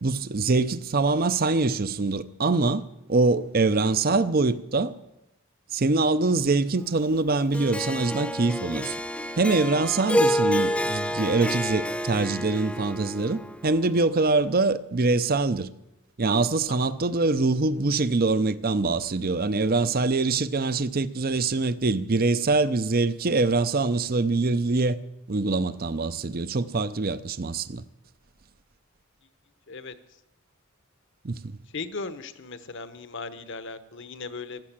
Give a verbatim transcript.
bu zevki tamamen sen yaşıyorsundur ama o evrensel boyutta senin aldığın zevkin tanımını ben biliyorum. Sen acıdan keyif alıyorsun. Hem evrensel de senin erotik tercihlerin, fantezilerin hem de bir o kadar da bireyseldir. Yani aslında sanatta da ruhu bu şekilde örmekten bahsediyor. Yani evrenselliğe erişirken her şeyi tek düzeleştirmek değil, bireysel bir zevki evrensel anlaşılabilirliğe uygulamaktan bahsediyor. Çok farklı bir yaklaşım aslında. Evet. Şeyi görmüştüm mesela mimariyle alakalı. Yine böyle